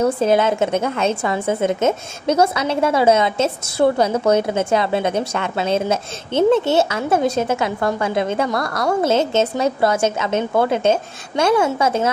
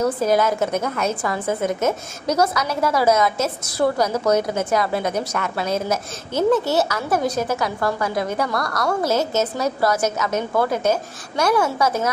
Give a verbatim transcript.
சீரியலாக இருக்கிறதுக்கு high chances இருக்குது. Because அன்றைக்கி தான் அதோட டெஸ்ட் ஷூட் வந்து போயிட்டு இருந்துச்சு அப்படின்றதையும் ஷேர் பண்ணியிருந்தேன். இன்றைக்கி அந்த விஷயத்தை கன்ஃபார்ம் பண்ணுற விதமாக அவங்களே கெஸ் மை ப்ராஜெக்ட் அப்படின்னு போட்டுட்டு மேலே வந்து பார்த்திங்கன்னா